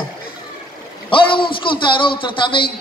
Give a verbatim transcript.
Ora vamos contar outra também.